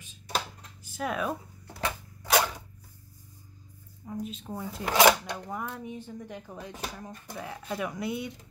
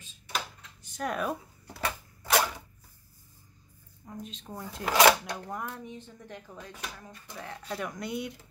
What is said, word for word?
So I'm just going to, I don't know why I'm using the Decalogue Dremel for that. I don't need